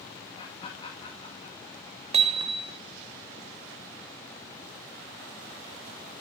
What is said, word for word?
(no speech)